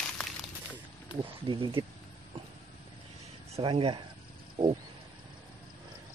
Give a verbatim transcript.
Uh, digigit serangga. Uh,